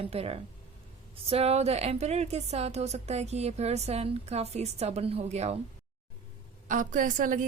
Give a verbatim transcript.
Emperor. So the emperor के साथ हो सकता है कि ये पर्सन काफी स्टबर्न हो गया हो, आपको ऐसा लगे